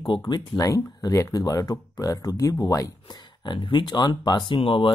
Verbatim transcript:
coke with lime react with water to, uh, to give Y, and which on passing over